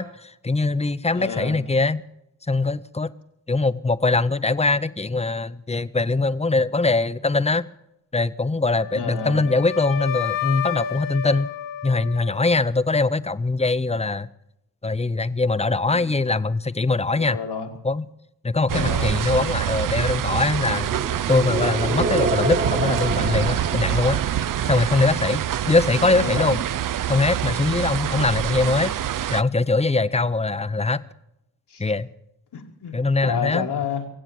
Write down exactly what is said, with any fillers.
kiểu như đi khám bác sĩ này kia ấy. Xong có có kiểu một một vài lần tôi trải qua cái chuyện mà về về liên quan vấn đề vấn đề tâm linh á, rồi cũng gọi là được tâm linh giải quyết luôn, nên tôi ừ, bắt đầu cũng hơi tin tin. Như hồi, hồi nhỏ nha, là tôi có đeo một cái cọng dây gọi là gọi là dây gì ta? Dây màu đỏ đỏ, dây làm bằng sợi chỉ màu đỏ nha, quấn rồi có một cái chì nó quấn lại rồi đeo lên cổ á, là tôi mà gọi là mất cái gọi là đứt một cái là tôi bệnh liền á, bệnh nặng luôn á. Xong rồi không đi bác sĩ, đi bác sĩ có đi bác sĩ luôn không hết, mà xuống dưới ông ông làm một con dây mới rồi ông chữa chữa dây dài câu là là hết, kiểu vậy, kiểu năm nay là thế.